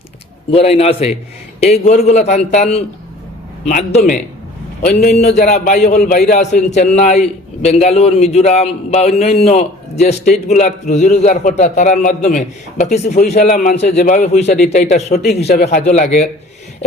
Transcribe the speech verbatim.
গড়াইনো আছে এই গড়গুলো টান টান মাধ্যমে অন্য অন্য যারা বাইহল বাইরে আছেন চেন্নাই বেঙ্গালুর মিজোরাম বা অন্য অন্য যে স্টেটগুলাত রুজি রোজগার করা তারার মাধ্যমে বা কিছু পয়সালা মানুষের যেভাবে পয়সা দিতে এটা সঠিক হিসাবে কাজও লাগে